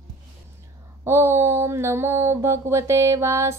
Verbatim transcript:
ओम नमो भगवते वासुदेवाय।